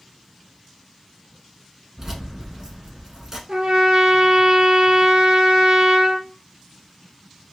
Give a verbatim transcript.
(no speech)